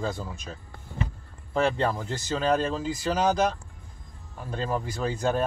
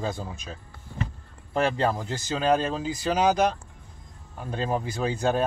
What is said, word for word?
caso non c'è. Poi abbiamo gestione aria condizionata, andremo a visualizzare